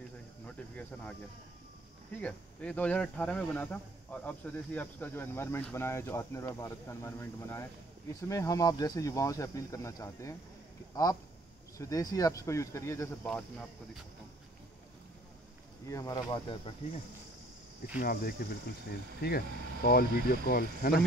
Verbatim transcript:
Notification आ गया, ठीक है। तो ये दो हज़ार अठारह में बना था और अब स्वदेशी ऐप्स का जो एनवायरनमेंट बना है, जो आत्मनिर्भर भारत का एनवायरनमेंट बना है, इसमें हम आप जैसे युवाओं से अपील करना चाहते हैं कि आप स्वदेशी ऐप्स को यूज़ करिए। जैसे बात मैं आपको दिखाता हूँ, ये हमारा बात ऐप है, ठीक है। इसमें आप देखिए बिल्कुल सेम, ठीक है, कॉल, वीडियो कॉल है ना।